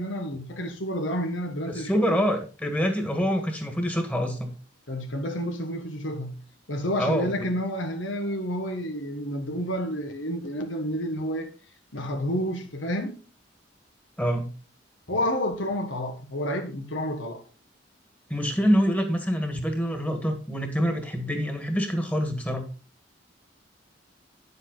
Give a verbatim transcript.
ان انا فاكر السوبر ضيع مننا البلانتي اللي شاطها. السوبر اه البنالتي هو ما كانش المفروض يشوطها اصلا. كان كان باسم مرسي المفروض يخش يشوطها، بس هو عشان يقول اه لك ان هو اهلاوي وهو يندموه بقى ال- يندم النادي اللي هو ايه ما خدهوش، انت فاهم؟ اه هو هو طول عمره اتعلق، هو لعيب طول عمره اتعلق. المشكله ان هو يقول لك مثلا انا مش بجري ورا اللقطه وان الكاميرا بتحبني، انا ما بحبش كده خالص بصراحه.